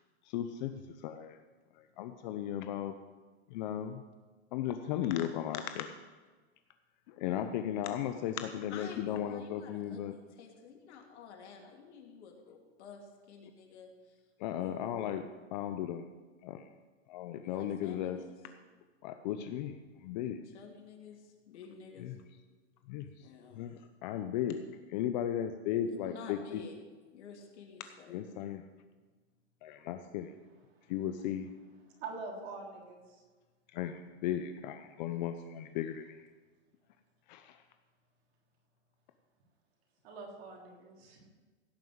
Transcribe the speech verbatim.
So synthesize. Like I'm telling you about, you know, I'm just telling you about myself. And I'm thinking now I'm gonna say something that I make you ain't don't want to boy, you fuck with gotta me, cut but the text because you know all that. Like you mean you a little buff, skinny nigga. uh, uh I don't like. I don't do the. Uh, I don't like You no like niggas fat that's. niggas, Like, what you mean? I'm big. chubby niggas, big niggas. Yes, yes. Yeah. Uh, I'm big. Anybody that's big, You like not big people. big. You're skinny as fuck. Yes, I am. I am not skinny. You will see. I love all niggas. I am big. I'm gonna want somebody bigger than me. I love all niggas.